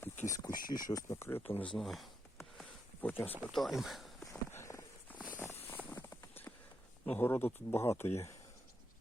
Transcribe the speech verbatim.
Якісь кущі, щось накрито, не знаю. Потім спитаємо. Ну, городу тут багато є.